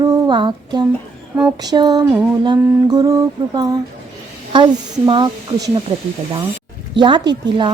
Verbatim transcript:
गुरुवाक्यं मोक्षमूलं गुरुकृपा. आज माघ कृष्ण प्रतिपदा. या तिथीला